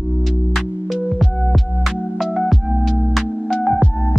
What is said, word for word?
(no speech)